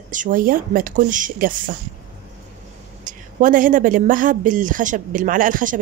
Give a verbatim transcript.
شويه ما تكونش جافه. وانا هنا بلمها بالخشب بالمعلقه الخشب